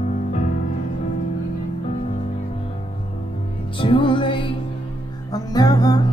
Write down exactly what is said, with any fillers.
Too late, I'll never